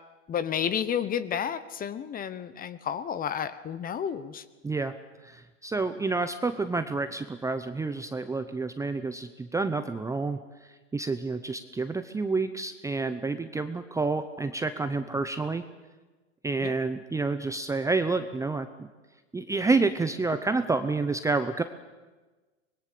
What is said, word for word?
But maybe he'll get back soon and and call. I, who knows? Yeah. So, you know, I spoke with my direct supervisor and he was just like, look, he goes, man, he goes, you've done nothing wrong. He said, you know, just give it a few weeks and maybe give him a call and check on him personally. Yeah. And, you know, just say, hey, look, you know, I, you, you hate it because, you know, I kind of thought me and this guy were